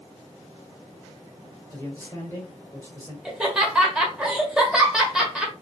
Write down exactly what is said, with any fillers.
Do you understand it? What's the same?